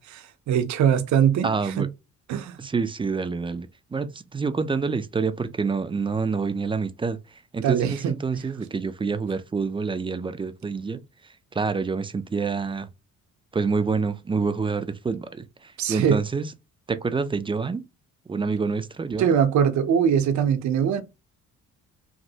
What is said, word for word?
He dicho bastante. Ah, bu- sí, sí, dale, dale. Bueno, te te sigo contando la historia porque no, no, no voy ni a la mitad. Entonces, en ese Dale. entonces de que yo fui a jugar fútbol ahí al barrio de Padilla, claro, yo me sentía pues muy bueno, muy buen jugador de fútbol. Y Sí, entonces, ¿te acuerdas de Joan? Un amigo nuestro, sí, me Joan. acuerdo. Uy, ese también tiene buen.